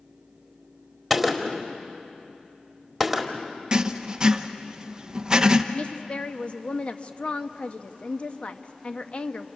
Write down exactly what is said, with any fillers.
Missus Barry was a woman of strong prejudice and dislikes, and her anger